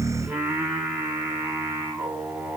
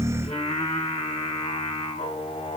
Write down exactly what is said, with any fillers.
(no speech)